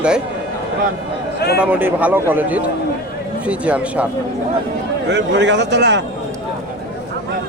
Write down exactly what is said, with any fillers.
দেয় মোটামুটি ভালো কোয়ালিটির ফ্রিজিয়ান ষাঁড়।